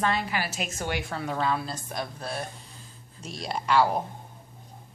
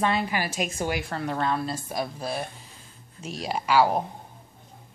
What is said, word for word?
design kind of takes away from the roundness of the, the uh, owl.